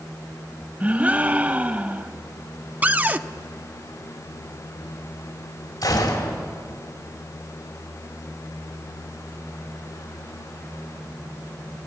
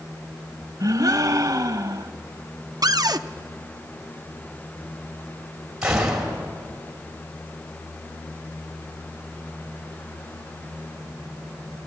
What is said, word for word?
(no speech)